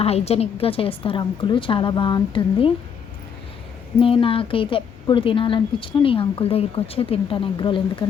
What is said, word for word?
హైజెనిక్గా చేస్తారు అంకులు, చాలా బాగుంటుంది. నేను నాకైతే ఎప్పుడు తినాలనిపించినా నీ అంకుల్ దగ్గరికి వచ్చే తింటాను ఎగ్ రోల్, ఎందుకంటే